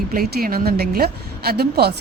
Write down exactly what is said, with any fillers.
റീപ്ലേറ്റ് ചെയ്യണമെന്നുണ്ടെങ്കിൽ അതും പോസിബിൾ